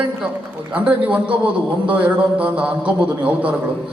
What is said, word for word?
ಅಂದ್ರೆ ನೀವು ಅನ್ಕೋಬಹುದು ಒಂದೋ ಎರಡೋ ಅಂತ ಅನ್ಕೋಬಹುದು ನೀವು ಅವತಾರಗಳು.